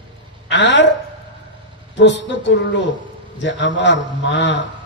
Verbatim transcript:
আর প্রশ্ন করলো যে আমার মা